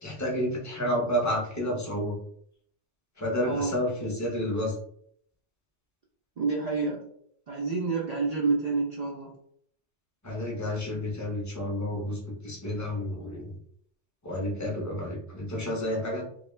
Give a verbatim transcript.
تحتاج إن أنت تحرقه بقى بعد كده بصعوبة، فده بيبقى اه، سبب في زيادة الوزن. دي حقيقة. عايزين نرجع الجيم تاني إن شاء الله. هنرجع الجيم تاني إن شاء الله ونظبط جسمنا و... وهنتقابل قريب. أنت مش عايز أي حاجة؟